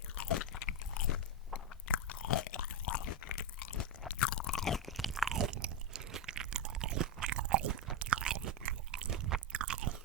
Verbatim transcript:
(no speech)